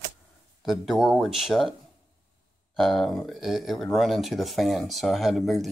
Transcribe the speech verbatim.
the door would shut. Um, it, it would run into the fan, so I had to move the